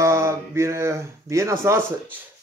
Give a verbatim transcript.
uh, being, uh, being a sausage.